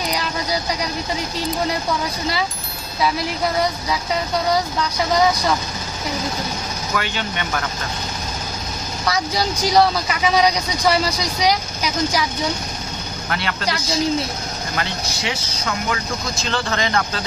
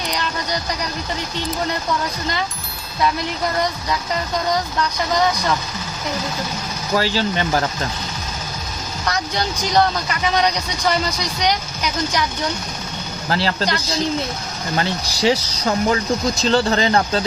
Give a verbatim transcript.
এই আট হাজার টাকার ভিতরে তিন বোনের পড়াশোনা, ফ্যামিলি খরচ, ডাক্তার খরচ, বাসা ভাড়া সব এর ভিতরে। কয়জন মেম্বার আপনার? পাঁচজন ছিল, আমার কাকা মারা গেছে ছয় মাস হয়েছে, এখন চারজন। মানে আপনাদের চারজনই মেয়ে, মানে শেষ সম্বলটুকু ছিল ধরেন আপনাদের